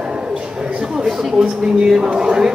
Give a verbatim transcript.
Siguro ito post din yun.